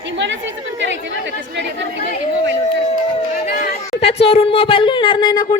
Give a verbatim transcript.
चोरून मोबाईल घेणार नाही ना कोणी.